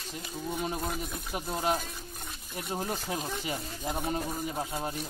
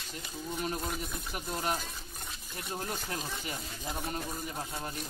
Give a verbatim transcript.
তবুও মনে করেন যে দুধটাতে ওরা একটু হলেও সেল হচ্ছে আর কি, যারা মনে করেন যে বাসা বাড়ি